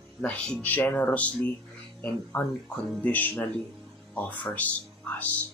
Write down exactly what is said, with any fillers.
na He generously and unconditionally offers us.